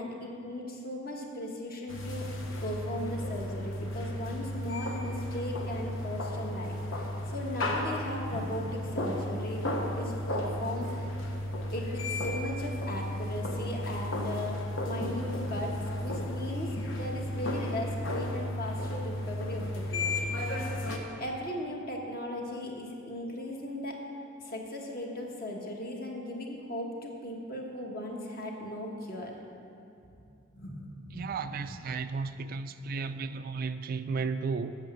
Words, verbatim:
and it needs so much precision to perform the surgery, because one small mistake can cost a life. So now they have robotic surgery is performed it with so much of accuracy and uh, minute cuts, which means there is very less pain and faster recovery of the patient. Every new technology is increasing the success rate of surgeries and giving hope to people who once had no cure. Yeah, that's right. Hospitals play a big role in treatment too.